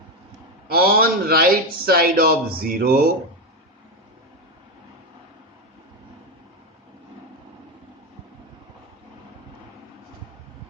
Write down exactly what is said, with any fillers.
on right side of zero,